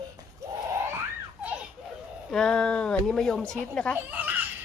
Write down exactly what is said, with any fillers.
อ่าอันนี้มะยมชิดนะคะ